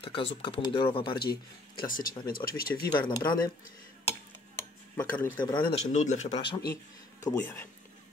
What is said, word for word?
taka zupka pomidorowa bardziej klasyczna, więc oczywiście wiwar nabrany, makaronik nabrany, nasze nudle, przepraszam, i próbujemy.